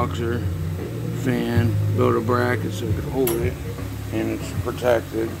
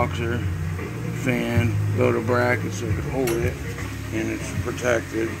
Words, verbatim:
boxer fan, build a bracket so it can hold it, and it's protected.